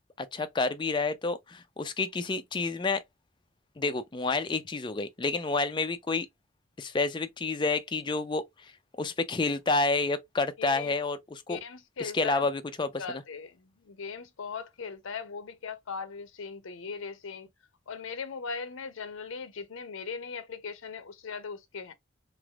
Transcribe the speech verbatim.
अच्छा कर भी रहा है तो उसकी किसी चीज में, देखो मोबाइल एक चीज हो गई, लेकिन मोबाइल में भी कोई स्पेसिफिक चीज है कि जो वो उस पे खेलता है या करता है, गेम और उसको गेम्स इसके खेलता है अलावा भी कुछ और बहुत पसंद है? ज्यादा। गेम्स बहुत खेलता है वो भी, क्या कार रेसिंग तो ये रेसिंग। और मेरे मोबाइल में जनरली जितने मेरे नहीं एप्लीकेशन है उससे ज्यादा उसके हैं।